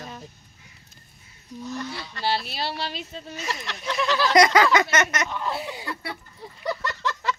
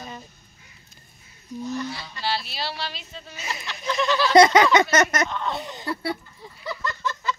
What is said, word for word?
नानी और मम्मी से तो मैं